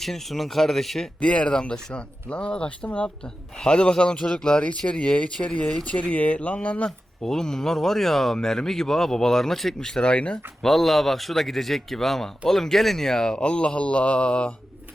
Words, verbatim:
Şimdi şunun kardeşi diğer adamda şu an. Lan kaçtı mı, ne yaptı? Hadi bakalım çocuklar, içeriye içeriye içeriye. Lan lan lan. Oğlum bunlar var ya mermi gibi ha, babalarına çekmişler aynı. Vallahi bak şu da gidecek gibi ama. Oğlum gelin ya, Allah Allah.